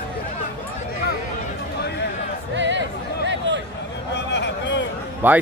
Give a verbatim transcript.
भाई